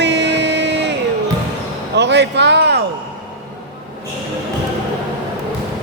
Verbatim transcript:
Okay, foul!